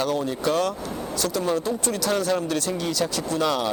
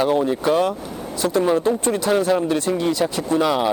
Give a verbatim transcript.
다가오니까 속된 말로 똥줄이 타는 사람들이 생기기 시작했구나